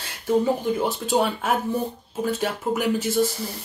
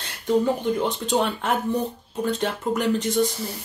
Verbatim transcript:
They will not go to the hospital and add more problems to their problem in Jesus' name.